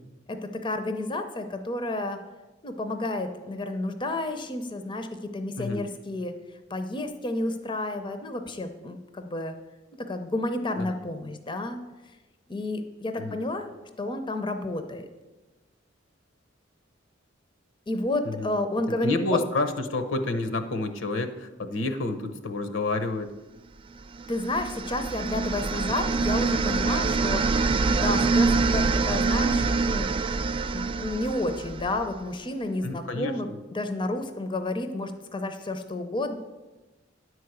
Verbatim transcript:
Это такая организация, которая, ну, помогает, наверное, нуждающимся, знаешь, какие-то Мгм. миссионерские поездки они устраивают, ну, вообще, м, как бы, ну, такая Да. гуманитарная помощь, да. И я так Мгм. поняла, что он там работает. И вот, э, Мгм. он Тебе не говорит: было "О, страшно, что какой-то незнакомый человек подъехал и тут с тобой разговаривает? ты знаешь, сейчас я, оглядываясь назад, я уже понимаю, что да, ситуация какая-то такая, знаешь, ну, н не очень, да. Вот мужчина Ну, незнакомый, конечно. даже на русском говорит, может сказать все что угодно.